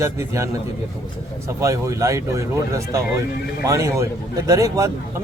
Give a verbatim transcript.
જાતની ધ્યાન નથી દેતું. સફાઈ હોય, લાઇટ હોય, રોડ રસ્તા હોય, પાણી હોય, એ દરેક વાત